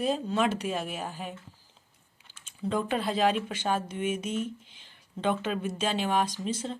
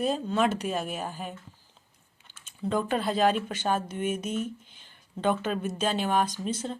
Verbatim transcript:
से मढ़ दिया गया है। डॉक्टर हजारी प्रसाद द्विवेदी, डॉक्टर विद्यानिवास मिश्र,